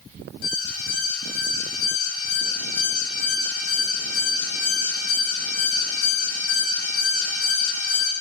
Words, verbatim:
(no speech)